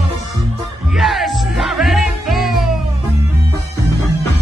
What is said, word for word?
(no speech)